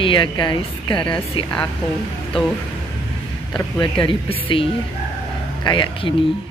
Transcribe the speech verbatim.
Iya guys, garasi aku tuh terbuat dari besi kayak gini.